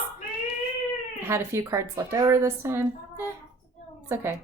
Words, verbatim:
Had a few cards left over this time. Eh, it's okay.